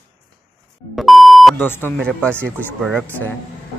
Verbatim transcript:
दोस्तों मेरे पास ये कुछ प्रोडक्ट्स हैं